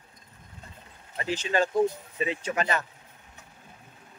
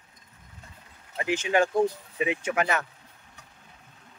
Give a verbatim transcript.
Additional code. Diretso ka na.